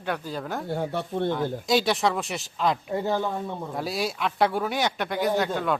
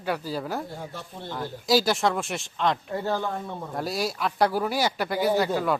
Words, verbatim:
দাঁতে যাবে না? হ্যাঁ, দাঁত পড়ে যাবে। এইটা সর্বশেষ আট, এটা হলো আট নম্বর। তাহলে এই আটটা গরু নিয়ে একটা প্যাকেজ বা একটা লট।